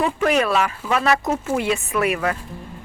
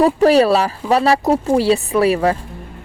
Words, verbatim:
Купила, вона купує сливи.